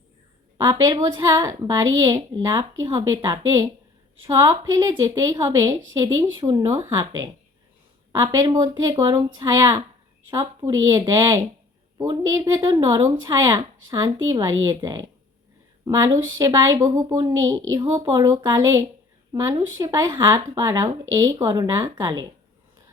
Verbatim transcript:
পাপের বোঝা বাড়িয়ে লাভ কি হবে তাতে, সব ফেলে যেতেই হবে সেদিন শূন্য হাতে। পাপের মধ্যে গরম ছায়া সব পুড়িয়ে দেয়, পুণ্যের ভেতর নরম ছায়া শান্তি বাড়িয়ে দেয়। মানুষ সেবায় বহু পুণ্যি ইহ পরকালে, মানুষ সেবায় হাত বাড়াও এই করোনা কালে।